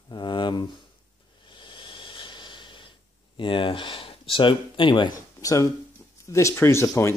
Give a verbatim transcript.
Um, yeah, so anyway, so this proves the point.